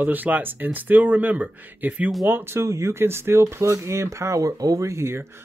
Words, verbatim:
other slots. And still remember, if you want to, you can still plug in power over here